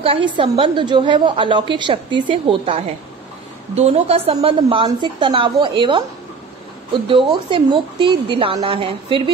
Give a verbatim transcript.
का ही संबंध जो है वो अलौकिक शक्ति से होता है। दोनों का संबंध मानसिक तनावों एवं उद्योगों से मुक्ति दिलाना है। फिर भी